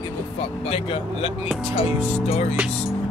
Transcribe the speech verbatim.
Give a fuck, nigga. Let me tell you stories.